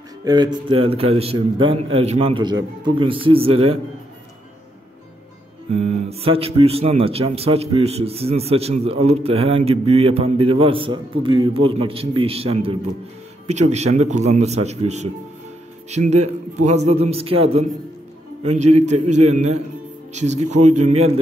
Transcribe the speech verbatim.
Evet değerli kardeşlerim, ben Ercüment Hoca. Bugün sizlere e, saç büyüsünü anlatacağım. Saç büyüsü, sizin saçınızı alıp da herhangi bir büyü yapan biri varsa bu büyüyü bozmak için bir işlemdir bu. Birçok işlemde kullanılır saç büyüsü. Şimdi bu hazırladığımız kağıdın öncelikle üzerine çizgi koyduğum yerle